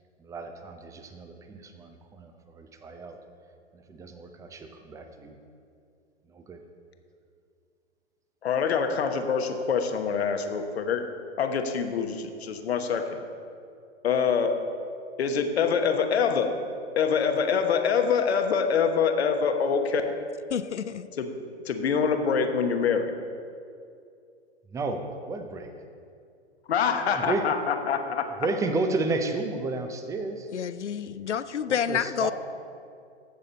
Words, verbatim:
And a lot of times there's just another penis around the corner for her to try out. And if it doesn't work out, she'll come back to you. No good. All right, I got a controversial question I want to ask real quick. I'll get to you, Boo, just one second. Uh, is it ever, ever, ever, ever, ever, ever, ever, ever, ever, ever okay to to be on a break when you're married? No. What break? break? Break can go to the next room or go downstairs. Yeah, you, don't you better not go.